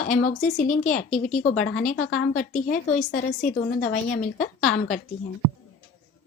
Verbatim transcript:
Amoxicillin की activity को बढ़ाने का काम करती है। तो इस तरह से दोनों दवाइयाँ मिलकर काम करती हैं।